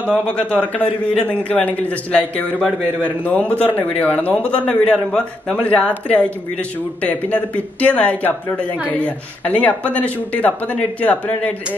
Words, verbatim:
നോമ്പൊക്കെ തുറക്കണ ഒരു വീഡിയോ നിങ്ങൾക്ക് വേണമെങ്കിൽ ജസ്റ്റ് ലൈക്ക് ചെയ്യുക. ഒരുപാട് പേര് വരുന്നുണ്ട്. നോമ്പ് തുറന്ന വീഡിയോ ആണ്. നോമ്പ് തുറന്ന വീഡിയോ പറയുമ്പോൾ നമ്മൾ രാത്രി ആയിരിക്കും വീഡിയോ ഷൂട്ട് ചെയ്യുക, പിന്നെ അത് പിറ്റേന്നായിരിക്കും അപ്ലോഡ് ചെയ്യാൻ കഴിയുക. അല്ലെങ്കിൽ അപ്പം തന്നെ ഷൂട്ട് ചെയ്ത് അപ്പം തന്നെ എഡിറ്റ് ചെയ്ത് അപ്പം